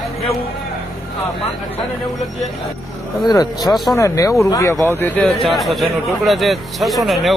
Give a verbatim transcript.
છસો ને નેવું રૂપિયા ભાવ થયો છે. ચારસો છ નો ટુકડા છે, છસો ને નેવું.